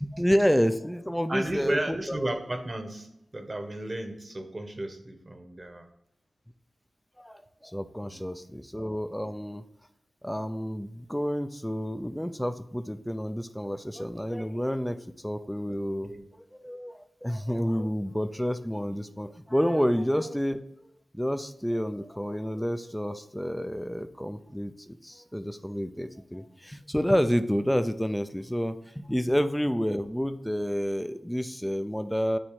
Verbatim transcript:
Yes, some of And these if uh, we're, these are patterns that have been learned subconsciously from their. subconsciously. So um, I'm going to we're going to have to put a pin on this conversation. And you know, when next we talk, we will we will buttress more on this point. But don't worry, just stay just stay on the call. You know, let's just uh, complete it. Let's just complete thirty-three. So that's it, though. That's it, honestly. So it's everywhere. Both uh, this uh, mother